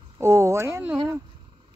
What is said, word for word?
Oh, ayan oh.